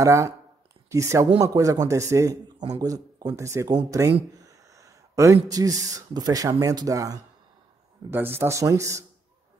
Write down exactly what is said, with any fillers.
para que se alguma coisa acontecer, alguma coisa acontecer com o trem antes do fechamento da, das estações,